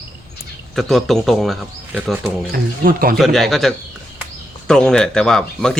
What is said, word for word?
จะตัวตรงๆนะครับจะตัวตรงเลยงวดก่อนส่วนใหญ่ก็จะตรงเนี่ยแต่ว่าบางที